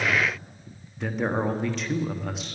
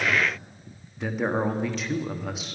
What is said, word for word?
Then there are only two of us.